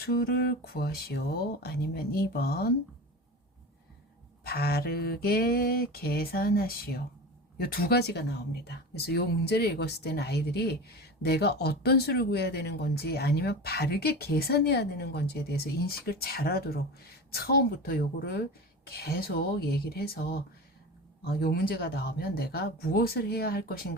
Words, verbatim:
수를 구하시오. 아니면 이 번 바르게 계산하시오. 이 두 가지가 나옵니다. 그래서 이 문제를 읽었을 때는 아이들이 내가 어떤 수를 구해야 되는 건지 아니면 바르게 계산해야 되는 건지에 대해서 인식을 잘하도록 처음부터 요거를 계속 얘기를 해서 어, 요 문제가 나오면 내가 무엇을 해야 할 것인가